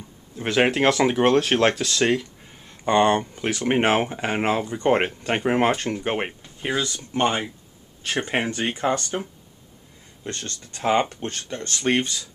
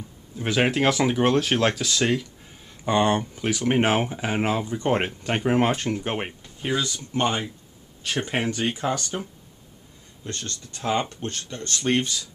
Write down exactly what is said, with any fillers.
If there's anything else on the grill list you'd like to see, uh, please let me know and I'll record it. Thank you very much and go ape. Here's my chimpanzee costume, which is the top, which the sleeves